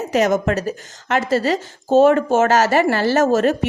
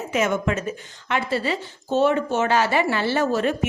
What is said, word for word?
தேவைப்படுது. அடுத்தது கோடு போடாத நல்ல ஒரு